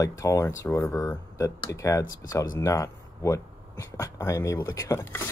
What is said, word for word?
like tolerance or whatever that the C A D spits out is not what I am able to cut.